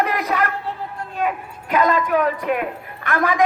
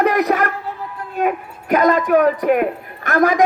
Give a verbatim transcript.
সার্বভৌমত্ব নিয়ে খেলা চলছে। আমাদের